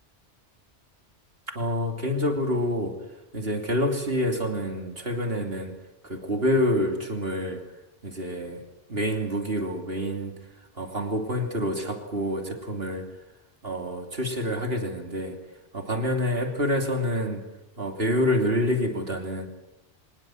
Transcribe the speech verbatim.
어, 개인적으로 이제 갤럭시에서는 최근에는 그 고배율 줌을 이제 메인 무기로, 메인 어, 광고 포인트로 잡고 제품을 어, 출시를 하게 되는데, 어, 반면에 애플에서는 어, 배율을 늘리기보다는